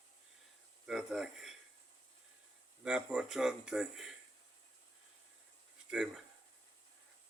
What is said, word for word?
To tak, na początek w tym